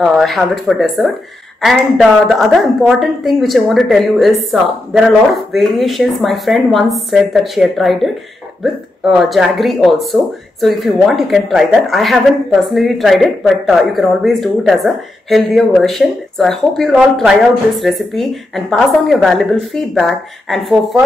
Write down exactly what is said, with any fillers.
uh, have it for dessert. And uh, the other important thing which I want to tell you is uh, there are a lot of variations. My friend once said that she had tried it with uh, jaggery also. So if you want, you can try that. I haven't personally tried it, but uh, you can always do it as a healthier version. So I hope you'll all try out this recipe and pass on your valuable feedback. And for further